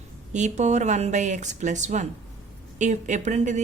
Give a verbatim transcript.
ఈ power one by X plus one ఎప్పుడంటే ఇది